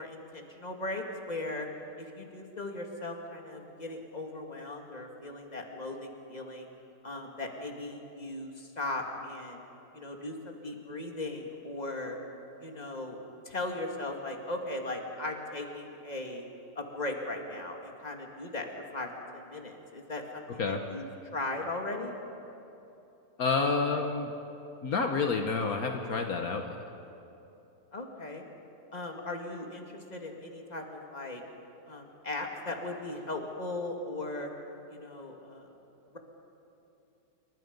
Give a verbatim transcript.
intentional breaks where if you do feel yourself kind of getting overwhelmed or feeling that loathing feeling, um, that maybe you stop and, you know, do some deep breathing or, you know, tell yourself like, okay, like I'm taking a a break right now and kind of do that for five to ten minutes. Is that something that Okay. you've tried already? Um, Not really, no, I haven't tried that out yet. Okay. Um, are you interested in any type of like um, apps that would be helpful or, you know, um,